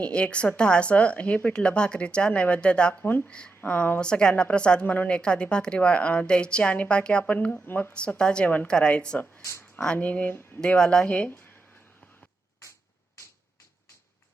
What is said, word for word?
एक स्वतः असं हे पिठलं भाकरीचा नैवेद्य दाखवून सगळ्यांना प्रसाद म्हणून एखादी भाकरी वा द्यायची आणि बाकी आपण मग स्वतः जेवण करायचं आणि देवाला हे